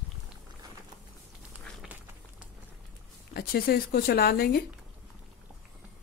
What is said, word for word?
अच्छे से इसको चला लेंगे।